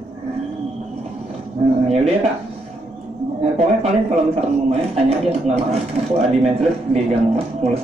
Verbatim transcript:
Nah, ya udah ya Kak. Nah, pokoknya kalian kalau misalkan mau main tanya aja nama aku Adi Mentris di Gang Mulus.